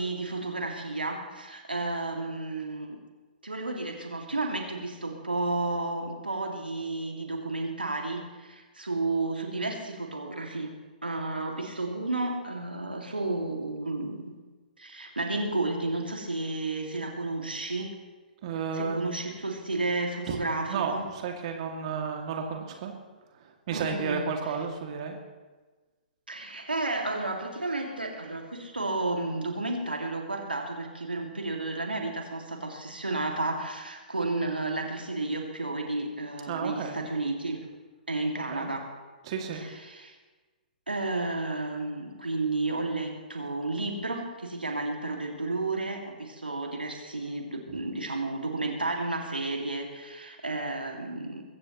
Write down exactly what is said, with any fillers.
di fotografia. Ehm, ti volevo dire, insomma, ultimamente ho visto un po', un po' di, di documentari su, su diversi fotografi. Eh, ho visto uno eh, su mm, Nadine Goldin, non so se, se la conosci, se Eh, conosci il suo stile no, fotografico. sai che non, eh, non la conosco. Mi sai dire Mm. qualcosa su di lei? Eh, allora, praticamente allora, questo mh, documentario l'ho guardato perché per un periodo della mia vita sono stata ossessionata con eh, la crisi degli oppioidi eh, Ah, ok, negli Stati Uniti e in ok. Canada. Sì, sì. Ehm, quindi ho letto un libro che si chiama L'impero del dolore, ho visto diversi, do- diciamo, documentari, una serie. ehm,